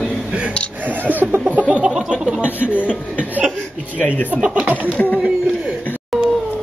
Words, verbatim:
ちょっと待って。息がいいですね。かっこいい。